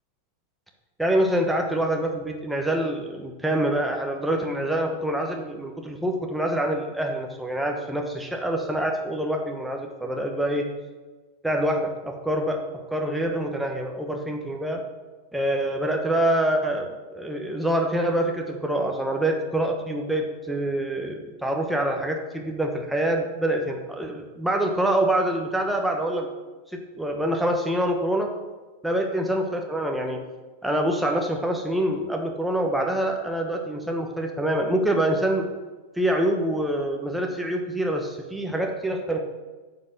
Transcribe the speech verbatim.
يعني مثلا انت قعدت لوحدك بقى في البيت، انعزال تام بقى على درجه الانعزال. انا كنت منعزل من كتر الخوف، كنت منعزل عن الاهل نفسهم، يعني قاعد في نفس الشقه بس انا قاعد في اوضه لوحدي ومنعزل. فبدات بقى ايه، قاعد لوحدك، افكار بقى، افكار غير متناهيه بقى، اوفر ثينكينج بقى. آه بدات بقى، آه، ظهرت هنا بقى فكره القراءه. اصلا انا بدايه قراءتي وبدايه آه، تعرفي على حاجات كتير جدا في الحياه بدات هنا. آه، بعد القراءه وبعد البتاع ده، بعد اقول لك ست بقى خمس سنين من كورونا، لا بقيت انسان مختلف تماما يعني. انا ابص على نفسي من خمس سنين قبل كورونا وبعدها، لا انا دلوقتي انسان مختلف تماما. ممكن ابقى انسان فيه عيوب وما زالت فيه عيوب كتيره، بس في حاجات كتيره اختلفت.